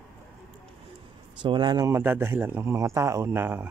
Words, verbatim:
So wala nang madadahilan ng mga tao na